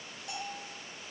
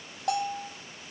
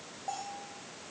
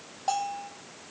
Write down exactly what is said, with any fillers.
(no speech)